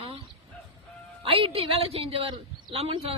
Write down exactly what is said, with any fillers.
ID வேலை செஞ்சவர் lemon